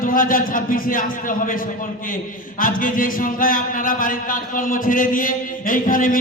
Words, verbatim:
দু হাজার ছাব্বিশে আসতে হবে সকলকে। আজকে যে সংখ্যায় আপনারা বাড়ির কাজকর্ম ছেড়ে দিয়ে এইখানে